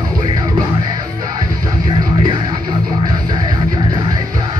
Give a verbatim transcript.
We are running.